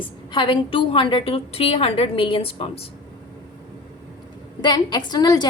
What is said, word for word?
having two hundred to three hundred million sperms. Then external